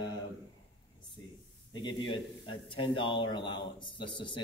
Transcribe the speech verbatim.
Uh, let's see, they give you a, a ten dollar allowance. Let's just say